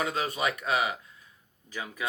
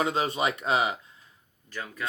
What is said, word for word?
one of those like uh, jump cuts.